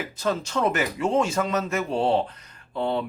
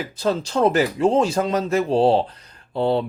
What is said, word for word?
천, 천오백 요거 이상만 되고 어